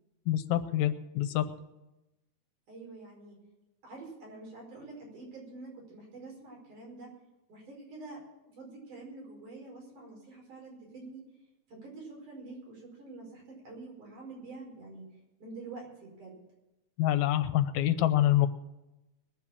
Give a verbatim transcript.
بالضبط كده، بالضبط. أيوه، يعني عارف أنا مش قادرة أقول لك قد إيه بجد إن أنا كنت محتاجة أسمع الكلام ده، ومحتاجة كده أفضّي الكلام اللي جوايا وأسمع نصيحة فعلًا تفيدني، فبجد شكرًا ليك وشكرًا لنصيحتك أوي، وهاعمل بيها يعني من دلوقتي بجد. لا، لا عفوًا على إيه طبعًا الم